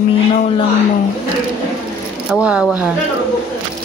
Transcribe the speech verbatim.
Minaw lang mo. Hawa-hawa ha.